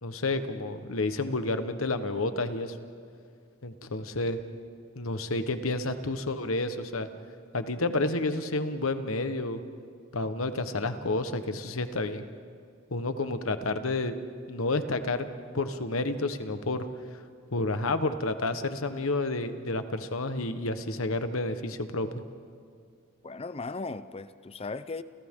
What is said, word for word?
no sé, como le dicen vulgarmente lamebotas y eso. Entonces, no sé qué piensas tú sobre eso. O sea, ¿a ti te parece que eso sí es un buen medio para uno alcanzar las cosas, que eso sí está bien? Uno como tratar de no destacar por su mérito, sino por, por, ajá, por tratar de hacerse amigo de, de las personas y, y así sacar beneficio propio. Bueno, hermano, pues tú sabes que hay